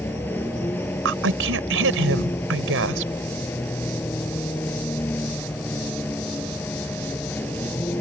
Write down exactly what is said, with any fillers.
I I can't hit him, I gasped.